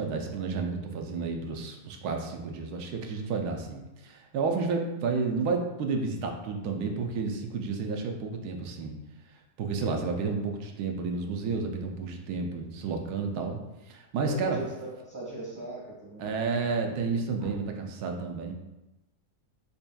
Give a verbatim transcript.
vai dar esse planejamento que eu estou fazendo aí para os quatro, cinco dias. Eu acho que acredito que vai dar, sim. É óbvio que vai, vai, não vai poder visitar tudo também, porque cinco dias ele acha que é pouco tempo, assim. Porque, sei lá, você vai perder um pouco de tempo ali nos museus, vai perder um pouco de tempo deslocando e tal. Mas, cara... Você tá cansado de ressaca também. É, tem isso também, vai estar cansado também.